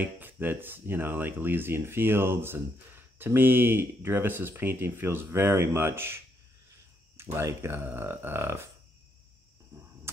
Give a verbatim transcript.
that's, you know, like Elysian Fields. And to me, Drevis's painting feels very much like uh, uh,